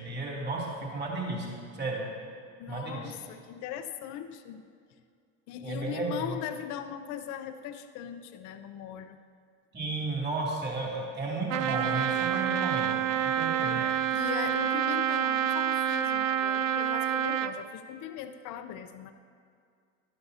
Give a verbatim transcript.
E, nossa, fica uma delícia, sério, uma delícia. Nossa, que interessante. E, é e o limão legal. Deve dar uma coisa refrescante, né, no molho. Sim, nossa, é, é muito bom, É, e é, o pimentão, eu nunca fiz um molho, eu mais com pimentão, já fiz com pimenta calabresa, mas